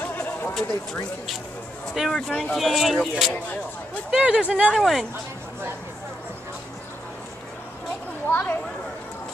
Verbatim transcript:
What were they drinking? They were drinking... Oh, look there, there's another one. Making water.